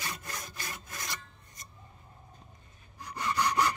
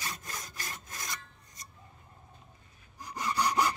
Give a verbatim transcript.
(no speech)